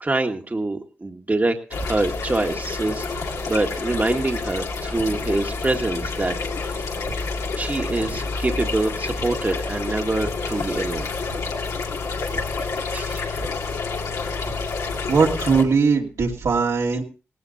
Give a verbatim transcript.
trying to direct her choices, but reminding her through his presence that she is capable, supported, and never truly alone. What truly defines